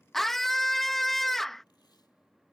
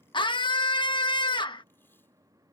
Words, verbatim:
(no speech)